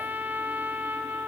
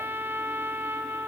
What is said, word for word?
(no speech)